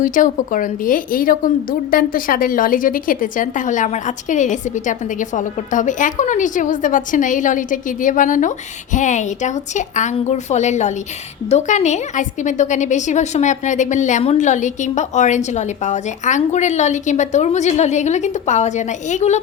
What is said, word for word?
দুইটা উপকরণ দিয়ে এই রকম দুর্দান্ত স্বাদের ললি যদি খেতে চান তাহলে আমার আজকের এই রেসিপিটা আপনাদেরকে ফলো করতে হবে। এখনও নিশ্চয়ই বুঝতে পারছেন না এই ললিটা কী দিয়ে বানানো। হ্যাঁ, এটা হচ্ছে আঙ্গুর ফলের ললি। দোকানে আইসক্রিমের দোকানে বেশিরভাগ সময় আপনারা দেখবেন লেমন ললি কিংবা অরেঞ্জ ললি পাওয়া যায়, আঙ্গুরের ললি কিংবা তরমুজের ললি এগুলো কিন্তু পাওয়া যায় না। এগুলো